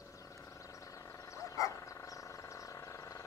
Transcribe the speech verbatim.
(no speech)